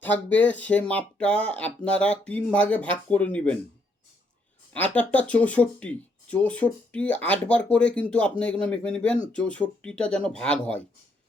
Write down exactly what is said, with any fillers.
থাকবে সেই মাপটা আপনারা তিন ভাগে ভাগ করে নেবেন। আট আটটা চৌষট্টি, চৌষট্টি আটবার করে কিন্তু আপনি এগুলো মেপে নেবেন, চৌষট্টিটা যেন ভাগ হয়।